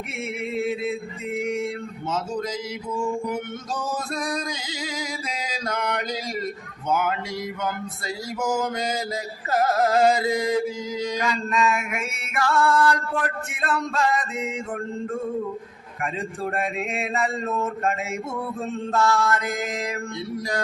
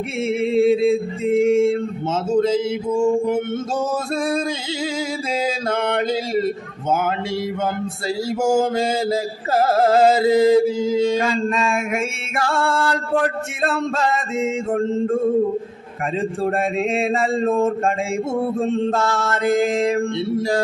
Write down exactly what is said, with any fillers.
மதுரை பூகுந்தூசு நாளில் வாணிபம் செய்வோமேன கருதி கண்ணகைகால் பொற்சிலம்பதி கொண்டு கருத்துடனே நல்லோர் கடை புகுந்தாரே.